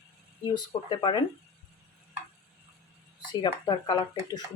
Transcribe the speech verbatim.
Use করতে পারেন। সিরাপটার কালারটা একটু